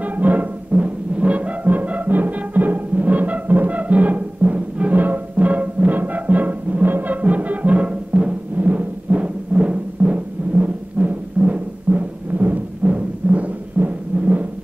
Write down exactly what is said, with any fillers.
(no speech)